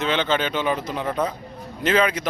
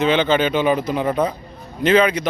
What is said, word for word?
ఐదు వేలకు అడిగేటోళ్ళు అడుగుతున్నారట. నీవే అడిగిద్దాం.